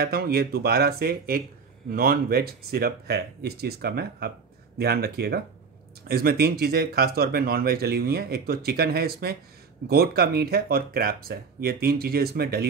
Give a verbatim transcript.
चाहता हूँ ये दोबारा से एक नॉन वेज सिरप है, इस चीज़ का मैं आप ध्यान रखिएगा। इसमें तीन चीज़ें खास तौर पे नॉन वेज डली हुई हैं, एक तो चिकन है, इसमें गोट का मीट है और क्रैब्स है, ये तीन चीज़ें इसमें डली